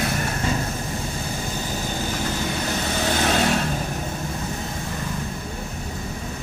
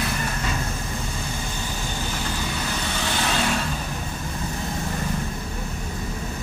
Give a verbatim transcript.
(no speech)